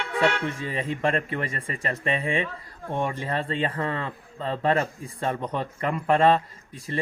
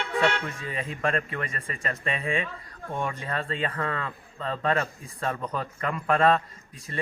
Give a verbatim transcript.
सब कुछ यही बर्फ़ की वजह से चलते हैं और लिहाजा यहाँ बर्फ़ इस साल बहुत कम पड़ा। पिछले